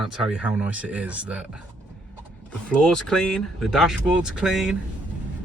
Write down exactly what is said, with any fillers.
I can't tell you how nice it is that the floor's clean, the dashboard's clean.